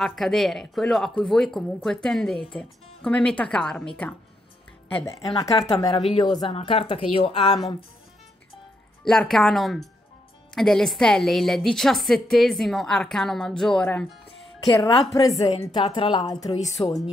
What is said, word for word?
accadere, quello a cui voi comunque tendete, come meta karmica. E beh, è una carta meravigliosa, una carta che io amo. L'arcano delle stelle, il diciassettesimo arcano maggiore, che rappresenta tra l'altro i sogni